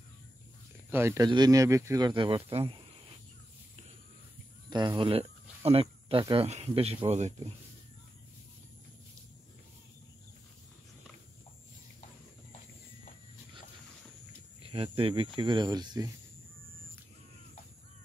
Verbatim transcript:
গাড়িটা যদি নিয়ে বিক্রি করতে পারতাম তাহলে অনেক টাকা বেশি পাওয়া যেত। খেতে বিক্রি করে ফেলছি।